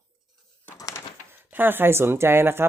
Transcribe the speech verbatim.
ถ้าใครสนใจนะครับ